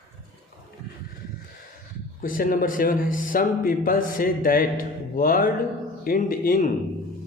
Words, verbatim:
Question number seven है some people say that word end in